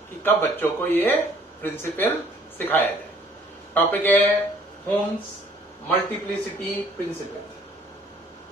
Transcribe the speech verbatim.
कि कब बच्चों को ये प्रिंसिपल सिखाया जाए। टॉपिक है होम्स मल्टीप्लिसिटी प्रिंसिपल।